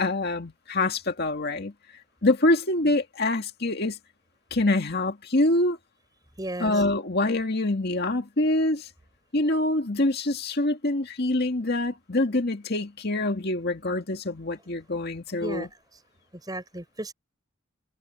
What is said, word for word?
um, hospital, right? The first thing they ask you is, "Can I help you? Yes. Uh, why are you in the office?" You know, there's a certain feeling that they're gonna take care of you regardless of what you're going through. Yes. Exactly.